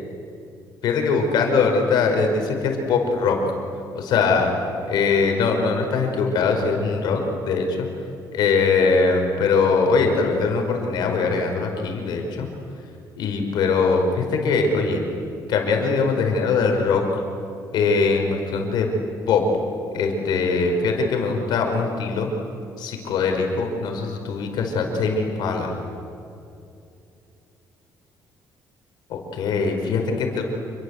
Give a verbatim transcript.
Fíjate que buscando ahorita eh, dice que es pop rock. O sea, eh, no, no, no estás equivocado si es un rock, de hecho. Eh, pero, oye, tal vez te doy una oportunidad, voy agregándolo aquí, de hecho. Y, pero, fíjate que, oye, cambiando, digamos, de género del rock, eh, en cuestión de pop, este, fíjate que me gusta un estilo psicodélico. No sé si tú ubicas a Tame Impala. Ok, fíjate que te,